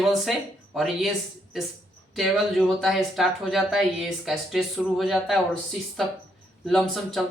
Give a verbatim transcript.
से, और ये स्टेबल जो होता है स्टार्ट हो जाता है, ये इसका स्ट्रेस शुरू हो जाता है और सिक्स तक लमसम चलता